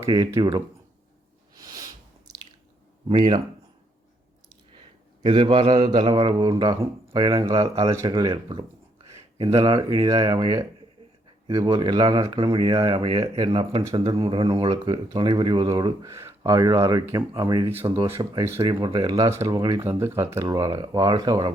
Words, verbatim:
കയറ്റിവിടും. മീനം, எதிர்பாராத தனவரவு உண்டாகும். பயணங்களால் அலைச்சல்கள் ஏற்படும். இந்த நாள் இனிதாய் அமைய, இதுபோல் எல்லா நாட்களும் இனிதாய் அமைய என் அப்பன் செந்தன் முருகன் உங்களுக்கு துணை புரிவதோடு ஆயுள், ஆரோக்கியம், அமைதி, சந்தோஷம், ஐஸ்வர்யம் போன்ற எல்லா செல்வங்களையும் தந்து காத்தருள்வாராக. வாழ்க வளம்.